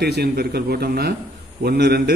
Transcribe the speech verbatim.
Cartesian பெருக்கல் போட்டோம்னா ஒன்று ரெண்டு